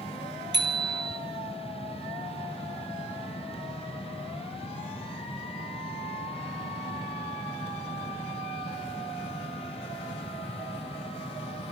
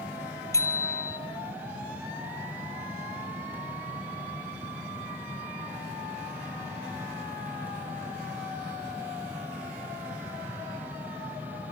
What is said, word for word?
(no speech)